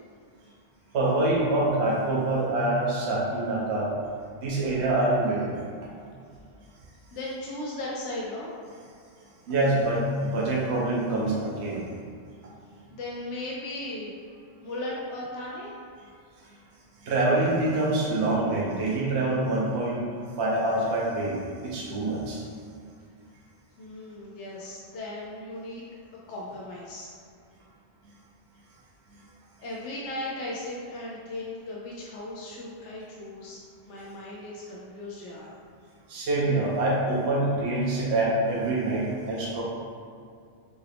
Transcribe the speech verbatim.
Pahoy or Ghatkopar as Shahinaka. This area are beautiful. Then choose that side, no? Yes, but budget problem comes again. Then maybe Mulund or Thane? Traveling becomes long then. Daily travel one point five hours by train. It's too much. Hmm, yes, then you need a compromise. Every night I sit and think uh, which house should I choose. My mind is confused, yeah. Same here. I open real estate app every night and struggle.